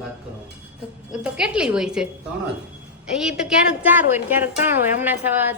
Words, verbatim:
વાત કરો તો તો કેટલી હોય છે? ત્રણ જ. એ તો ક્યારેક ચાર હોય ને ક્યારેક ત્રણ હોય. હમણાં